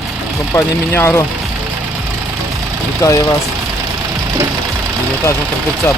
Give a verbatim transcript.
Компанія Міні-Агро вітає вас. Вантажного тракторця